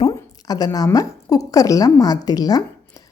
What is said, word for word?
வரட்டும். அதை நாம் குக்கரில் மாற்றிடலாம்.